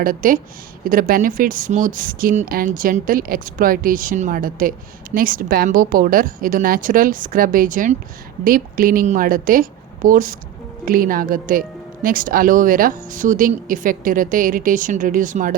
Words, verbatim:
ಮಾಡುತ್ತೆ. ಇದರ benefit smooth skin and gentle exploitation ಮಾಡುತ್ತೆ. ನೆಕ್ಸ್ಟ್ ಬ್ಯಾಂಬೋ ಪೌಡರ್, ಇದು natural scrub agent, deep cleaning ಮಾಡುತ್ತೆ, ಪೋರ್ಸ್ ಕ್ಲೀನ್ ಆಗುತ್ತೆ. ನೆಕ್ಸ್ಟ್ ಅಲೋವೆರಾ, ಸೂದಿಂಗ್ ಇಫೆಕ್ಟ್ ಇರುತ್ತೆ, ಇರಿಟೇಷನ್ ರಿಡ್ಯೂಸ್ ಮಾಡುತ್ತೆ.